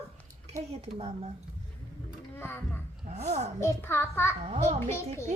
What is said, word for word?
Kijk hier de mama. Mama. Ah, met, is papa, ah, is Pipi.